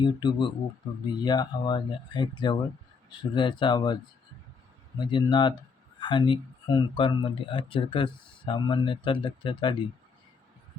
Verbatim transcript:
YouTube उपलब्ध. या आवाज ऐकल्यावर सूर्याचा आवाज म्हणजे नाद आणि ओंकारमध्ये आश्चर्य सामान्यता लक्षात आली.